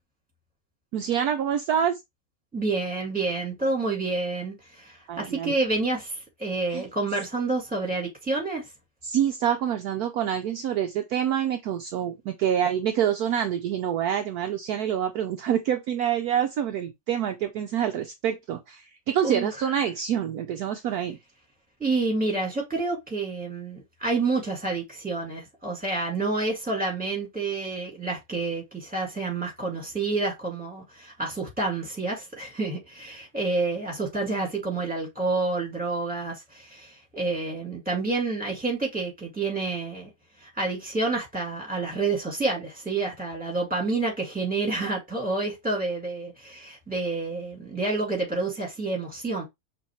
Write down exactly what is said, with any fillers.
Luciana, ¿cómo estás? Bien, bien, todo muy bien. Ay, Así me que venías eh, conversando sobre adicciones. Sí, estaba conversando con alguien sobre este tema y me causó, me quedé ahí, me quedó sonando. Y dije, no voy a llamar a Luciana y le voy a preguntar qué opina ella sobre el tema, qué piensas al respecto. ¿Qué consideras tú Uf, una adicción? Empecemos por ahí. y mira, yo creo que mm, hay muchas adicciones, o sea, no es solamente las que quizás sean más conocidas como a sustancias, eh, a sustancias así como el alcohol, drogas. Eh, también hay gente que, que tiene adicción hasta a las redes sociales, ¿sí? Hasta la dopamina que genera todo esto de, de, de, de algo que te produce así emoción.